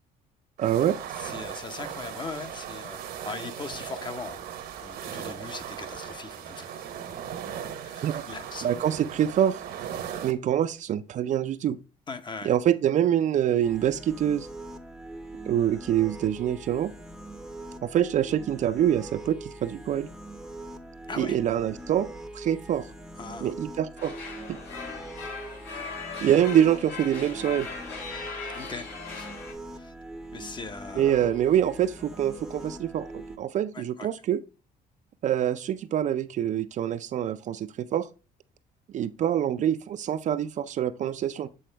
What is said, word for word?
Ah ouais? C'est euh, c'est assez incroyable. Ouais, ouais, c'est, euh, alors, il n'est pas aussi fort qu'avant, hein. Tout au début, c'était catastrophique, comme ça. Il a- Bah, quand c'est très fort, mais pour moi, ça sonne pas bien du tout. Ouais, ouais, Et ouais. en fait, il y a même une, heu, une basketteuse, heu, qui est aux États-Unis actuellement. En fait, à chaque interview, il y a sa pote qui traduit pour elle Ah et ouais? elle a un accent très fort, mais Ah, hyper fort. Il y a même des gens qui ont fait des mèmes sur elle. ok. Mais c'est... Mais euh, heu, mais oui, en fait, faut qu'on faut qu'on fasse l'effort. En fait, Ouais, je ouais. pense que, heu, ceux qui parlent avec, heu, qui ont un accent, heu, français très fort, ils parlent l'anglais, ils font sans faire d'effort sur la prononciation.